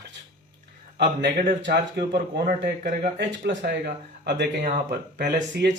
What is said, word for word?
अब negative charge के ऊपर कौन अटैक करेगा, H प्लस आएगा। अब देखें यहाँ पर पहले सी एच